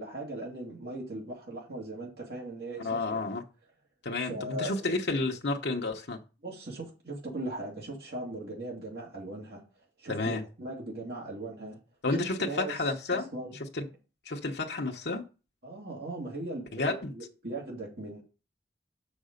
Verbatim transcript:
حاجة، لأن مية البحر الأحمر زي ما أنت فاهم إن هي اه صافية اه أوي. اه تمام. طب انت شفت ايه في السنوركلينج اصلا؟ فبص، شفت شفت كل حاجة، شفت شعاب مرجانية بجميع ألوانها، شفت تمام. أسماك بجميع ألوانها، طب انت شفت شفت الفتحة ناس نفسها؟ أصلا. شفت ال... شفت الفتحة نفسها؟ آه آه ما هي الكلاب بجد؟ بياخدك من